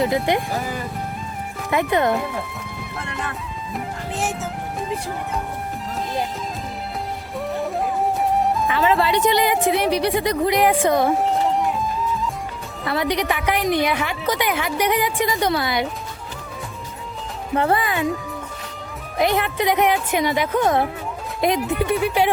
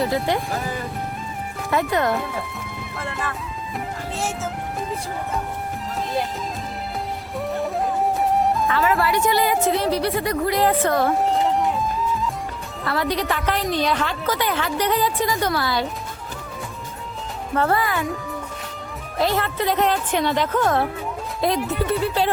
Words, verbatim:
ওটাতে তাই তো আমরা বাড়ি চলে যাচ্ছি, তুমি বিপির সাথে ঘুরে আসো। আমার দিকে তাকায়নি, হাত কোথায়? হাত দেখা যাচ্ছে না তোমার বাবান, এই হাতটা দেখা যাচ্ছে না, দেখো এই বিপি পেরো।